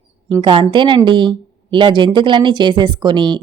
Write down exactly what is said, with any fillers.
ఇంకా అంతేనండి. ఇలా జంతికలన్నీ చేసేసుకొని